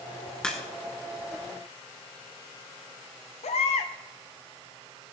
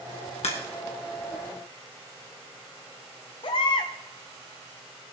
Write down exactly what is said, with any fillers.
(no speech)